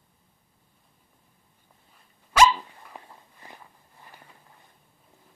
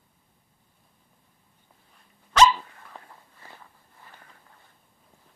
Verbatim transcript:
(no speech)